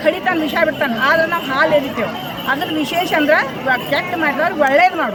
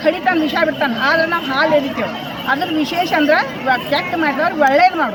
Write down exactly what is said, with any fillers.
ಕಡಿತಾನೆ ವಿಷ ಬಿಡ್ತಾನೆ. ಆದ್ರೆ ನಾವು ಹಾಲು ಎರಿತೇವೆ. ಅದ್ರ ವಿಶೇಷ ಅಂದ್ರೆ ಕೆಟ್ಟ ಮಾಡಿದವ್ರಿಗೆ ಒಳ್ಳೇದು ಮಾಡು.